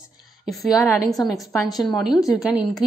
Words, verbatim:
If you are adding some expansion modules, you can increase